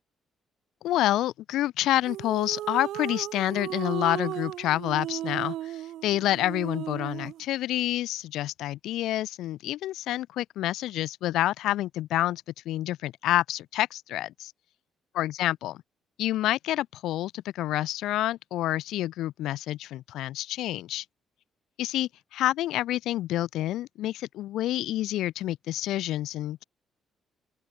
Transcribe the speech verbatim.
Well, group chat and polls are pretty standard in a lot of group travel apps now. They let everyone vote on activities, suggest ideas, and even send quick messages without having to bounce between different apps or text threads. For example, you might get a poll to pick a restaurant or see a group message when plans change. You see, having everything built in makes it way easier to make decisions and